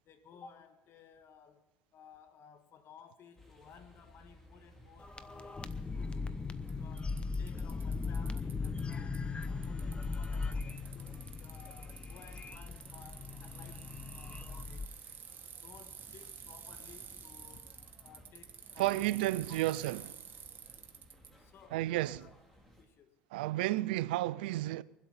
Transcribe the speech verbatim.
They go and uh, uh, uh, for the office to earn the money more and more to uh, take care of my family, my friends, so that that's what I should uh, go and earn uh, a life uh, properly. Don't sit properly to uh, take For uh, it and yourself. so Uh, yes, these are issues. uh, when we have peace